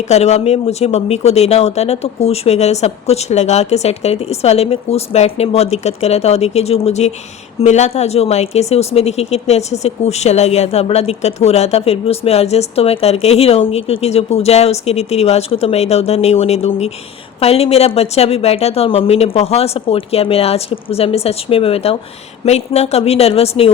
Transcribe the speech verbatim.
करवा में मुझे मम्मी को देना होता है ना, तो कूश वगैरह सब कुछ लगा के सेट करी थी। इस वाले में कूश बैठने में बहुत दिक्कत कर रहा था, और देखिए जो मुझे मिला था जो मायके से, उसमें देखिए कितने अच्छे से कूश चला गया था, बड़ा दिक्कत हो रहा था। फिर भी उसमें एडजस्ट तो मैं करके ही रहूँगी, क्योंकि जो पूजा है उसके रीति रिवाज को तो मैं इधर उधर नहीं होने दूँगी। फाइनली मेरा बच्चा भी बैठा था और मम्मी ने बहुत सपोर्ट किया मेरा आज की पूजा में। सच में मैं बताऊँ, मैं इतना कभी नर्वस नहीं